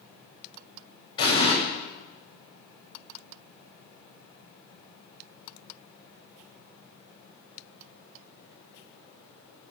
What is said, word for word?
(no speech)